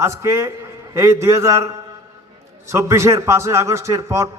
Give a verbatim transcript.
আজকে এই দুই হাজার চব্বিশের পাঁচই আগস্টের পর